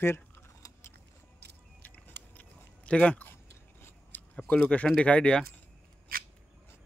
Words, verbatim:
फिर ठीक है, आपको लोकेशन दिखाई दिया।